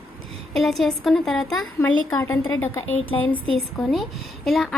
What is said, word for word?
ఇలా చేసుకున్న తర్వాత మళ్ళీ కాటన్ థ్రెడ్ ఒక ఎయిట్ లైన్స్ తీసుకొని ఇలా